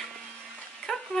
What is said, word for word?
Guck mal.